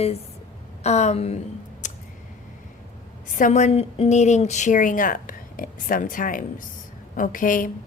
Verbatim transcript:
is um, someone needing cheering up sometimes, okay?